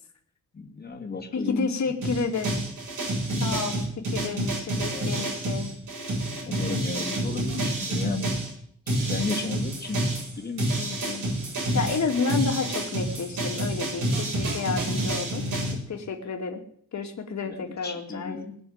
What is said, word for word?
Yani başka Peki bir... teşekkür ederim. Sağ ol. Fikirleriniz için, desteğiniz için. Umarım yardımcı olabilir. Yani sen yaşadığın için bilemiyorum. Ya en azından daha çok netleştim. Öyle diyeyim. Kesinlikle yardımcı olun. Teşekkür ederim. Görüşmek üzere tekrar olacağız.